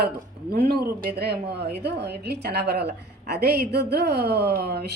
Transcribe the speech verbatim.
ನುಣ್ಣಗೆ ರುಬ್ಬಿದ್ರೆ ಇದು ಇಡ್ಲಿ ಚೆನ್ನಾಗಿ ಬರೋಲ್ಲ. ಅದೇ ಇದ್ದದ್ದು